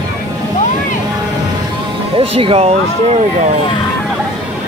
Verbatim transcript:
There she goes. There we go.